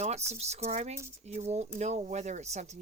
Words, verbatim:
not subscribing, you won't know whether it's something